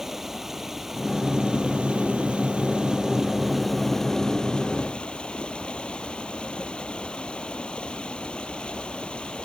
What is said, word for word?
(no speech)